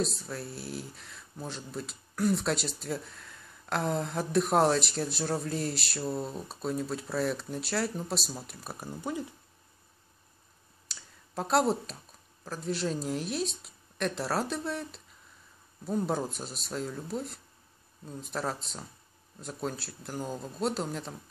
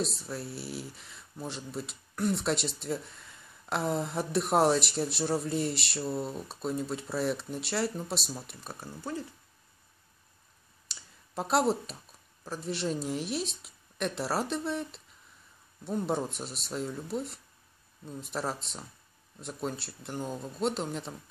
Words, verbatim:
свои, может быть, в качестве отдыхалочки от журавлей еще какой-нибудь проект начать. Ну, посмотрим, как оно будет. Пока вот так. Продвижение есть, это радует. Будем бороться за свою любовь, будем стараться закончить до Нового года. У меня там